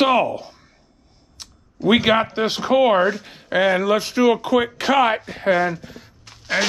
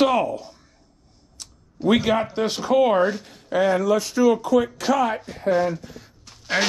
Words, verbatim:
So we got this cord, and let's do a quick cut, and